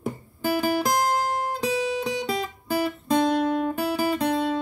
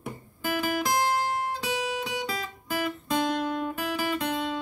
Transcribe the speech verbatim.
(no speech)